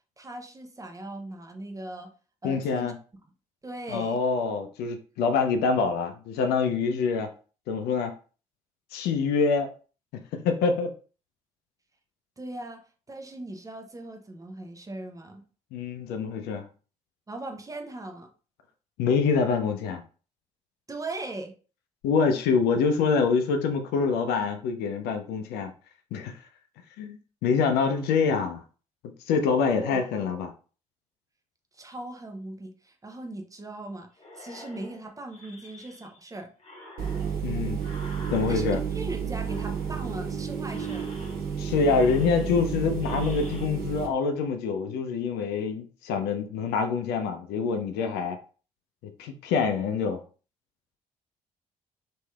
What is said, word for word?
他是想要拿那个呃健身，工签对哦，就是老板给担保了，就相当于是怎么说呢？契约。对呀，但是你知道最后怎么回事儿吗？嗯，怎么回事？老板骗他了。没给他办工签。对，我去，我就说了，我就说这么抠的老板会给人办工签，没想到是这样，这老板也太狠了吧！超狠无比。然后你知道吗？其实没给他办空间是小事儿，嗯，怎么但是你回事？骗人家给他办了是坏事儿。是呀，人家就是拿那个低工资熬了这么久，就是因为想着能拿工签嘛，结果你这还骗骗人就。